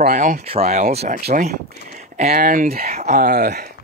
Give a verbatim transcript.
trial, trials actually, and uh,